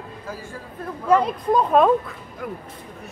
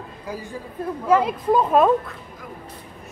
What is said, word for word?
Ga je zelf filmen? Ja, ik vlog ook. Oh.